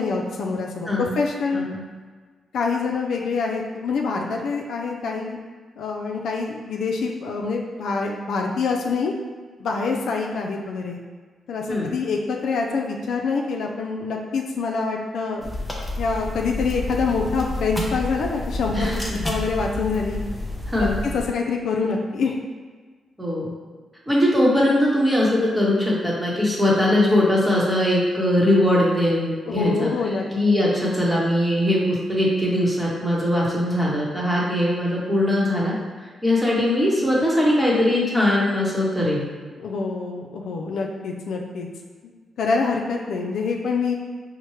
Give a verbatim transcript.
नाही आहोत समोरासमोर. हां, प्रोफेशनल हां. काही जण वेगळे आहेत, म्हणजे भारतातले आहेत काही अ, आणि काही विदेशी अ, म्हणजे भा भारतीय असूनही बाहेर स्थायिक आहेत वगैरे. तर असं हं. कधी एकत्र याचा विचार नाही केला, पण नक्कीच मला वाटतं ह्या कधीतरी एखादा मोठा बेंचमार्क झाला ना, की शंभर पुस्तकं वगैरे वाचून झाली, हां. नक्कीच असं काहीतरी करू नक्की. हो. म्हणजे तोपर्यंत तुम्ही असं तर करू शकतात ना, की स्वतःला छोटासा असा एक अ, रिवॉर्ड देन हो, घ्यायचा, हो, की नक्की. अच्छा चला मी हे पुस्तक इतके दिवसात माझं वाचून झालं, तर हा ध्येय माझा पूर्ण झाला. यासाठी मी स्वतःसाठी काहीतरी छान असं करेन. हो, हो. नक्कीच, नक्कीच. करायला हरकत नाही. म्हणजे हे पण मी